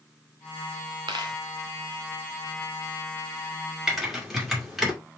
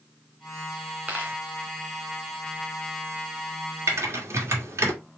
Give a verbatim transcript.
(no speech)